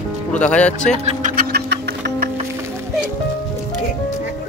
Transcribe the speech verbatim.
পুরো দেখা যাচ্ছে।